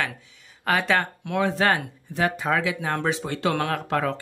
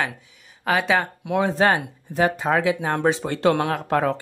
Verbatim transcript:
At uh, more than the target numbers po ito mga kaparokya.